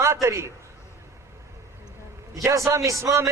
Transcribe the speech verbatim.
Materi, ja sam i s vama